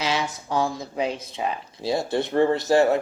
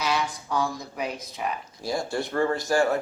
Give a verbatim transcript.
ass on the racetrack. Yeah, there's rumors that like